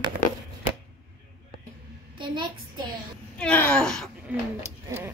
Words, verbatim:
The next day.